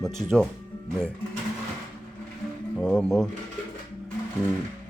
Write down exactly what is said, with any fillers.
멋지죠? 네. 어, 뭐, 그